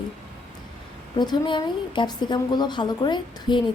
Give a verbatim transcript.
প্রথমে আমি ক্যাপসিকামগুলো ভালো করে ধুয়ে